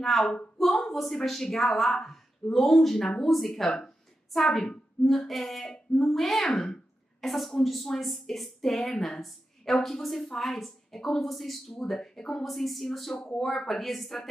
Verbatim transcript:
o quão você vai chegar lá longe na música, sabe? É, não é essas condições externas, é o que você faz, é como você estuda, é como você ensina o seu corpo ali, as estratégias